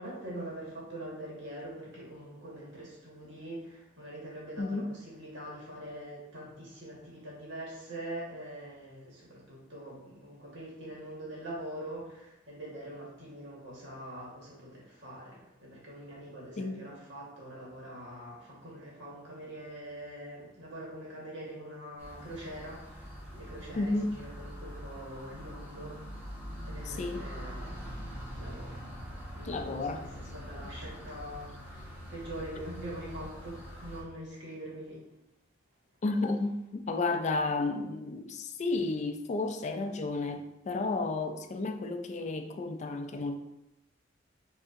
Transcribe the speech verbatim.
Sicuramente non aver fatto l'alberghiero perché comunque mentre studi magari ti avrebbe dato la Mhm. possibilità di fare tantissime attività diverse e soprattutto comunque aprirti nel mondo del lavoro e vedere un attimino cosa, cosa poter fare. Perché un mio amico ad esempio Sì. l'ha fatto, ora lavora, fa, come, fa un cameriere, lavora come cameriere in una crociera, le crociere si Mhm. girano tutto il mondo ed è quello che Sì, lavora. Non so lavora. se sia stata la scelta peggiore che abbia mai fatto, non iscrivermi lì. Ma guarda, mh, sì, forse hai ragione, però secondo me quello che conta anche molto